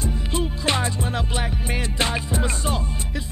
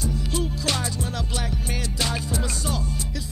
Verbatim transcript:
Who cries when a black man dies from assault? His